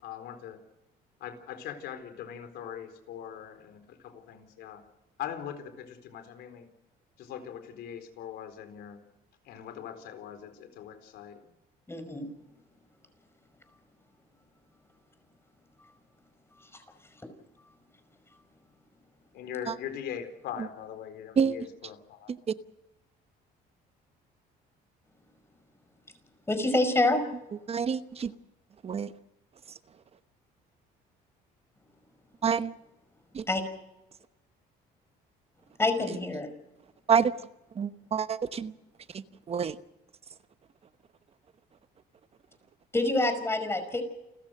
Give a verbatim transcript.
Uh, I wanted to, I, I checked out your domain authorities for and a couple things, yeah. I didn't look at the pictures too much. I mainly just looked at what your D A score was and your and what the website was. It's it's a Wix site. Mm-hmm. And your your D A is fine, by the way. Your D A is fine. What'd you say, Cheryl? Why did you Wix? Why? I I couldn't hear it. Why did why did you pick Wix? Did you ask why did I pick